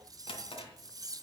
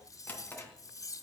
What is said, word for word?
(no speech)